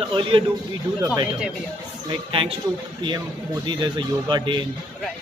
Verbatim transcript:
The earlier do we do, the better. Like thanks to P M Modi, there's a yoga day in right.